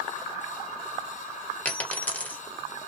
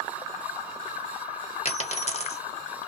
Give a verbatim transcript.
(no speech)